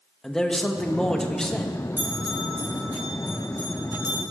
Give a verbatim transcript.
And there is something more to be said.